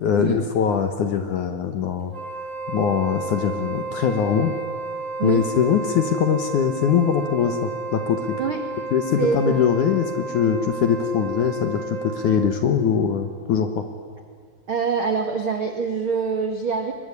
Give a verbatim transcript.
euh, une fois, c'est-à-dire euh, dans, dans- c'est-à-dire euh, très rarement. Mais c'est vrai que c'est c'est quand même c'est c'est nouveau d'entendre ça, la poterie. Oui, Tu essaies de c'est t'améliorer, est-ce que tu, tu fais des progrès, c'est-à-dire que tu peux créer des choses ou euh, toujours pas? Euh, alors, j'arri- je- j'y arrive